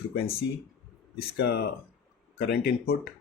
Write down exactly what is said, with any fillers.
frequency, इसका current input